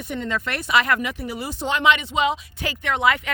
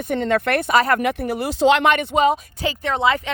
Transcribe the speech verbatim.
in their face. I have nothing to lose, so I might as well take their life.